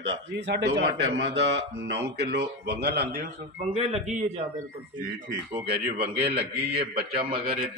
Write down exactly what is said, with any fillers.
जी साढ़े चार टाइम का नौ किलो वंगा लांदे हो सर? वंगे लगी है जा बिल्कुल जी ठीक हो गया जी, वंगे लगी है बच्चा मगर